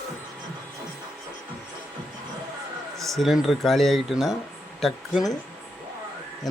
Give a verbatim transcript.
cylinder காலி ஆகிட்டுன்னா டக்குன்னு